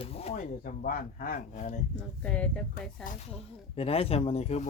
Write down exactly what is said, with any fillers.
โอ้ยอยู่ชำบ้านห้างแท้นี่น้องแต่จะไปซ้ายโพเป็นไงใช่มันนี่คือ